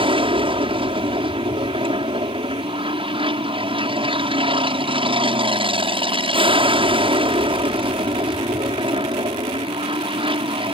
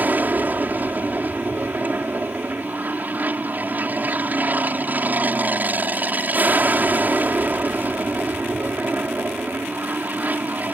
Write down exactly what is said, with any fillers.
(no speech)